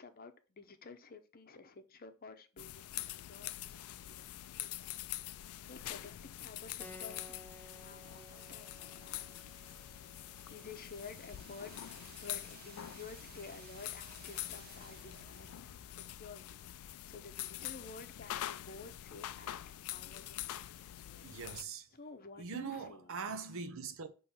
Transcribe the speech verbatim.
discussed about digital safety is essential for building a secure and resilient society. So protecting cybersecurity is a shared effort when individuals stay alert and systems are designed securely. So the digital world can be both safe and empowering. Yes. So what do You you know, say? as we discuss.